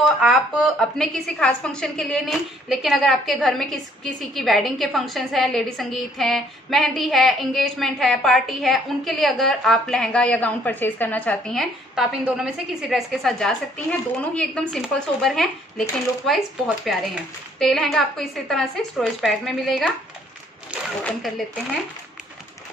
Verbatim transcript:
तो आप अपने किसी खास फंक्शन के लिए नहीं, लेकिन अगर आपके घर में किस, किसी की वेडिंग के फंक्शंस हैं, लेडी संगीत है, मेहंदी है, एंगेजमेंट है, पार्टी है, उनके लिए अगर आप लहंगा या गाउन परचेज करना चाहती हैं तो आप इन दोनों में से किसी ड्रेस के साथ जा सकती हैं। दोनों ही एकदम सिंपल सोबर हैं, लेकिन लुक वाइज बहुत प्यारे हैं। तो ये लहंगा आपको इसी तरह से स्टोरेज बैग में मिलेगा। ओपन कर लेते हैं।